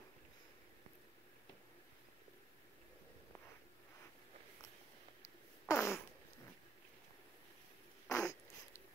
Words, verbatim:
(no speech)